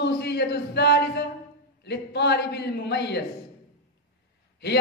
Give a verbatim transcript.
الخصوصية الثالثة للطالب المميز